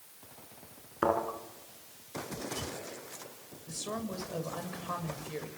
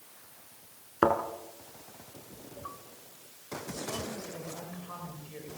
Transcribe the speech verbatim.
The storm was of uncommon fury.